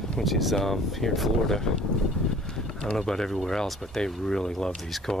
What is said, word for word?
which is um, here in Florida. I don't know about everywhere else, but they really love these cars.